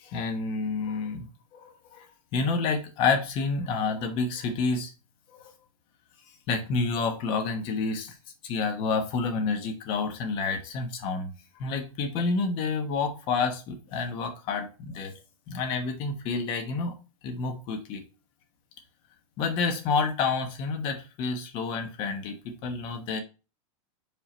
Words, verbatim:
And you know, like I've seen uh, the big cities like New York, Los Angeles, Chicago are full of energy, crowds, and lights and sound. Like people, you know, they walk fast and work hard there, and everything feel like you know it move quickly. But there are small towns, you know, that feel slow and friendly. People know that